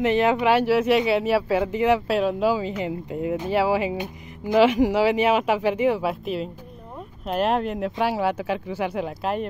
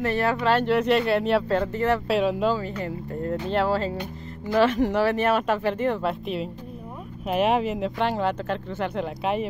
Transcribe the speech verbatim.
Ya Fran, yo decía que venía perdida, pero no, mi gente. Veníamos en, no, no veníamos tan perdidos para Steven. No. Allá viene Fran, le va a tocar cruzarse la calle.